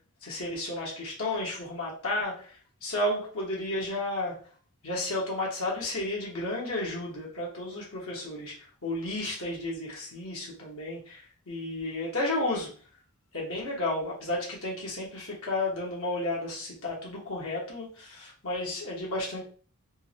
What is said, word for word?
você selecionar as questões, formatar, isso é algo que poderia já, já ser automatizado e seria de grande ajuda para todos os professores. Ou listas de exercício também, e até já uso. É bem legal, apesar de que tem que sempre ficar dando uma olhada se está tudo correto, mas é de bastante